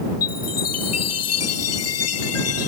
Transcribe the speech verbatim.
(no speech)